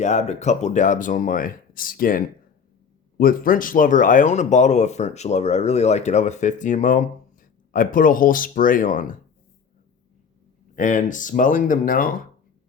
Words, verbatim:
dabbed a couple dabs on my skin. With French Lover, I own a bottle of French Lover. I really like it. I have a fifty milliliter. I put a whole spray on. And smelling them now,